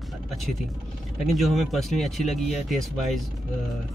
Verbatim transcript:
अच्छी थी, लेकिन जो हमें पर्सनली अच्छी लगी है टेस्ट वाइज